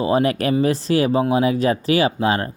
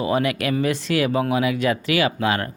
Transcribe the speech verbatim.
অনেক এমবেসি এবং অনেক যাত্রী আপনার